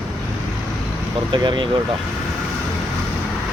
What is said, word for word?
പുറത്തേക്ക് ഇറങ്ങിക്കോട്ടോ.